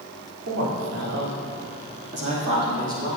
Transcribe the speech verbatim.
Or uh, as our Father is one.